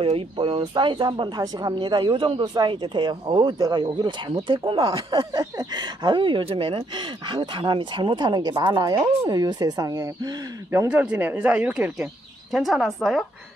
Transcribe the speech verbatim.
이뻐요. 사이즈 한번 다시 갑니다. 요 정도 사이즈 돼요. 어우, 내가 여기를 잘못했구만. 아유, 요즘에는 아유, 다남이 잘못하는 게 많아요. 요 세상에. 명절 지내. 자, 이렇게 이렇게 괜찮았어요?